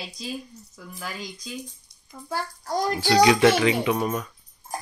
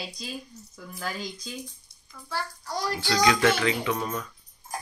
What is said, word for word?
सुंदर ହେଇଛି. Papa, I want to give that ring to Mama.